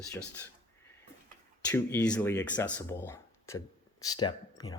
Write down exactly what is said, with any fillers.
It's just too easily accessible to step, you know,